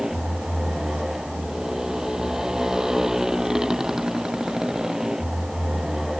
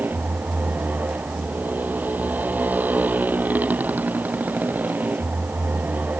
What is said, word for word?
(no speech)